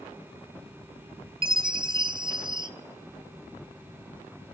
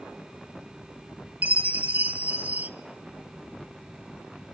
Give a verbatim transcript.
(no speech)